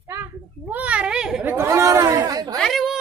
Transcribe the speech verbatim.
वो आ रहे हैं। अरे कौन आ रहा है? अरे वो